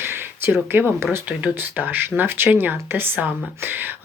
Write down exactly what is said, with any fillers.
ці роки вам просто йдуть в стаж. Навчання те саме.